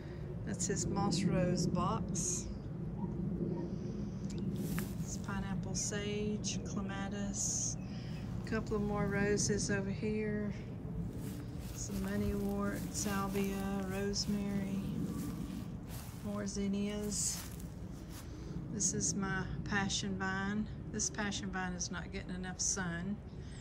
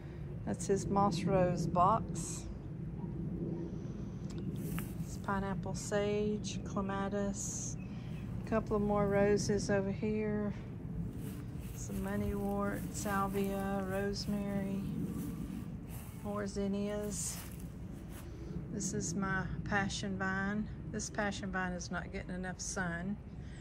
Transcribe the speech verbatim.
That's his Moss Rose box. It's pineapple sage, clematis, a couple of more roses over here. Some moneywort, salvia, rosemary, more zinnias. This is my passion vine. This passion vine is not getting enough sun.